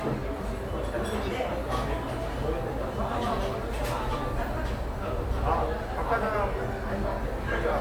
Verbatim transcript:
(no speech)